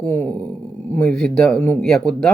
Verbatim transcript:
яку ми віддали, ну, як от